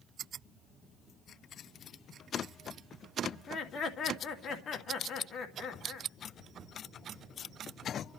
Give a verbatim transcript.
(no speech)